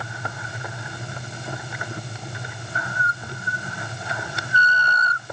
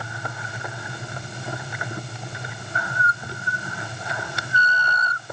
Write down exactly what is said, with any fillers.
(no speech)